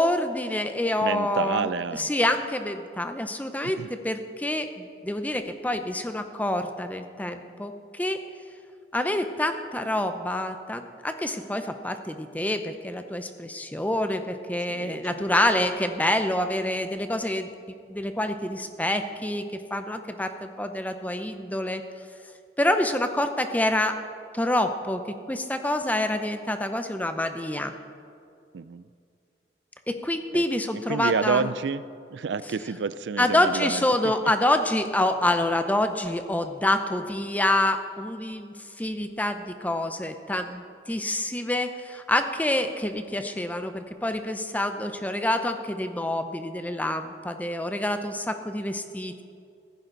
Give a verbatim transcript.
ordine e ho Mentale sì, anche. anche mentale, assolutamente, perché devo dire che poi mi sono accorta nel tempo che avere tanta roba, ta- anche se poi fa parte di te, perché è la tua espressione, perché è naturale, che è bello avere delle cose che- delle quali ti rispecchi, che fanno anche parte un po' della tua indole, però mi sono accorta che era troppo, che questa cosa era diventata quasi una mania. Mhm. E quindi mi E, sono e quindi ad trovata. oggi a che situazione Ad siamo oggi sono, arrivati? ad oggi, ho- allora, ad oggi ho dato via un'infinità di cose, tantissime, anche che mi piacevano, perché poi ripensandoci ho regalato anche dei mobili, delle lampade, ho regalato un sacco di vestiti.